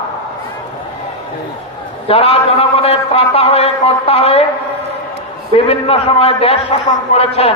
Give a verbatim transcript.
যারা জনগণের ত্রাতা হয়ে কর্তা হয়ে বিভিন্ন সময় দেশ শাসন করেছেন,